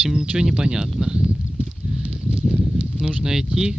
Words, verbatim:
В общем, ничего не понятно. Нужно идти